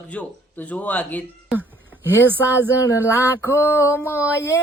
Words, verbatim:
જો તો જો આ ગીત હે સાજણ લાખો મોયે